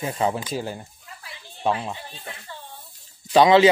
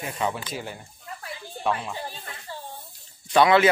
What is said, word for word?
เสื้อขาวมันชื่ออะไรนะตองเหรอตองเราเรียก